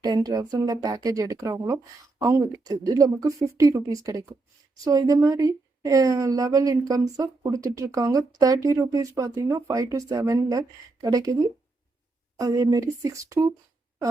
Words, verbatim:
Ten தௌசண்டில் package எடுக்கிறவங்களோ அவங்களுக்கு இது நமக்கு ஃபிஃப்டி ருபீஸ் கிடைக்கும். ஸோ இது மாதிரி லெவல் இன்கம்ஸை கொடுத்துட்ருக்காங்க. தேர்ட்டி ருபீஸ் பார்த்திங்கன்னா ஃபைவ் டு செவனில் கிடைக்குது. அதேமாரி சிக்ஸ் டு